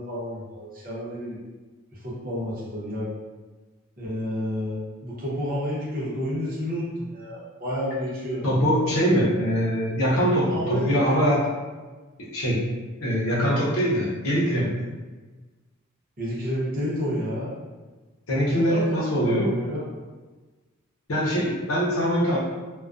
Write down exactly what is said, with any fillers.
Yani öyle bir bir futbol maçıdır. Ya eee, bu topu havaya indiriyoruz. Oyunun ismini unuttum ya. Bayağı geçiyor. Topu şey mi? E, yakan top mu? Havaya Topu ya hava at şey e, yakan top değil de yedi kiremit. yedi kiremitteydi o ya. Seninki ne? Nasıl Nereden oluyor? bilmiyorum ya. Yani şey ben sana oyunu